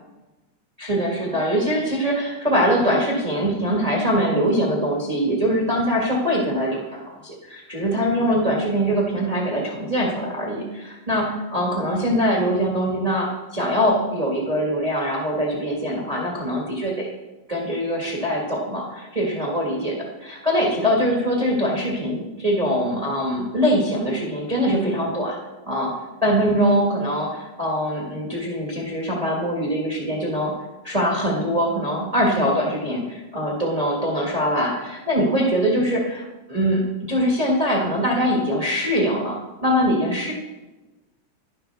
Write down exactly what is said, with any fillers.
是的，是的，有一些其实说白了，短视频平台上面流行的东西，也就是当下社会正在流行的东西，只是他们用了短视频这个平台给它呈现出来而已。那呃，可能现在流行的东西，那想要有一个流量，然后再去变现的话，那可能的确得跟着这个时代走嘛，这也是能够理解的。刚才也提到，就是说这个短视频这种嗯类型的视频真的是非常短啊，半分钟可能嗯嗯，就是你平时上班摸鱼的一个时间就能刷很多，可能二十条短视频，呃，都能都能刷完。那你会觉得就是，嗯，就是现在可能大家已经适应了，慢慢的已经适